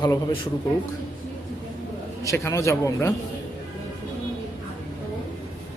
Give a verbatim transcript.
ভালোভাবে শুরু করুক, সেখানেও যাব আমরা।